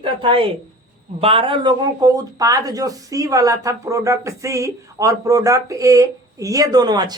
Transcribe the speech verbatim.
तथा बारह लोगों को उत्पाद जो सी वाला था, प्रोडक्ट सी और प्रोडक्ट ए, ये दोनों अच्छा